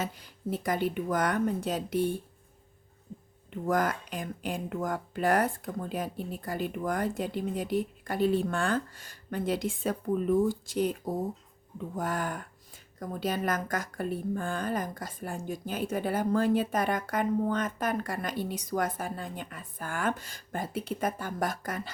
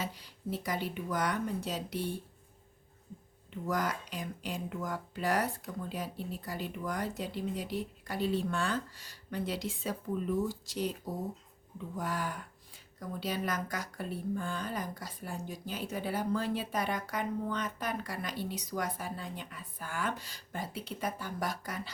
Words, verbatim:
Ini kali dua menjadi dua M N dua plus, kemudian ini kali dua jadi menjadi kali lima menjadi sepuluh C O dua. Kemudian langkah kelima, langkah selanjutnya itu adalah menyetarakan muatan. Karena ini suasananya asam, berarti kita tambahkan